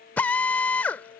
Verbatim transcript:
(no speech)